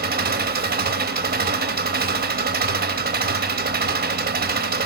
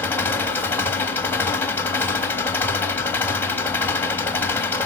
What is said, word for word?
(no speech)